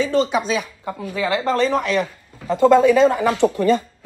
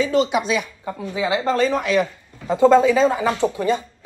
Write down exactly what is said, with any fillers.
đôi cặp rẻ, cặp rẻ đấy bác lấy loại à, thôi bác lấy lấy loại năm chục thôi nhá.